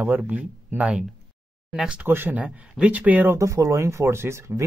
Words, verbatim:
Number B, nine. Next question है, which pair of the following forces will